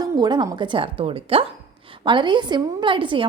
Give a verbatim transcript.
അതും കൂടെ നമുക്ക് ചേർത്ത് കൊടുക്കുക. വളരെ സിമ്പിളായിട്ട് ചെയ്യാൻ